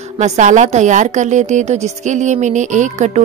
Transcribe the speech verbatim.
मसाला तैयार कर लेते हैं। तो जिसके लिए मैंने एक कटोरी